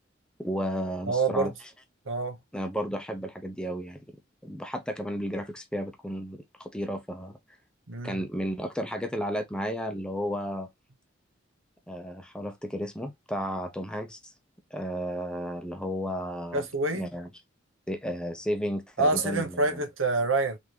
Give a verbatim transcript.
اه برضه. وستراتش. اه. انا برضو احب الحاجات دي قوي يعني، حتى كمان بالجرافيكس فيها بتكون خطيرة. فكان امم. من اكتر الحاجات اللي علقت معايا اللي هو آه، حاول افتكر اسمه، بتاع توم هانكس، آه، اللي هو كاستاوي. سيفينج اه، سيفينج تقريبا. برايفت رايان.